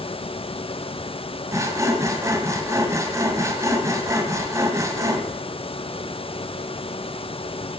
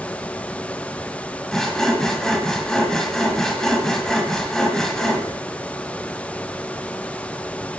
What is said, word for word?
(no speech)